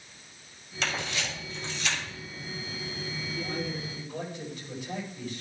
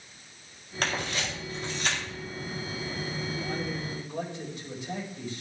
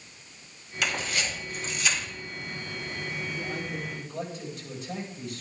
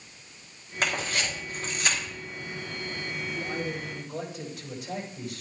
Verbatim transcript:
The enemy neglected to attack these